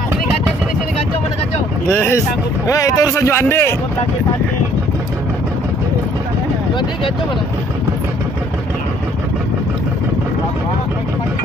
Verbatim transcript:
Sini kacau, sini sini kacau, mana kacau? Yes. Eh, itu urusan Juandi. Juandi kacau mana?